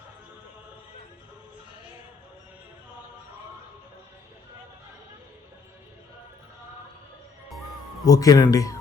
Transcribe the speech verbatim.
ఓకేనండి.